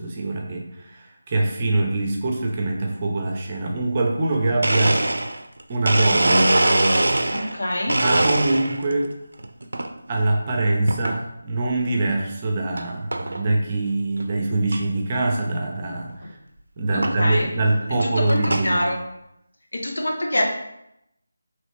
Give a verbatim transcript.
sì, ora che, che affino il discorso, il che mette a fuoco la scena. Un qualcuno che abbia una donna, ok, ma comunque all'apparenza non diverso da, da chi, dai suoi vicini di casa, da, da- da- ok, dalle- dal è tutto popolo di molto lui. chiaro. E tutto quanto che è?